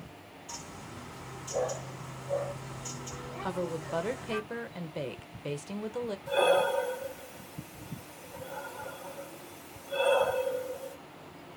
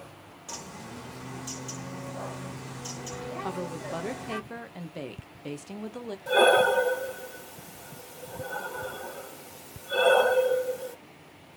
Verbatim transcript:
Cover with buttered paper and bake, basting with the liquid.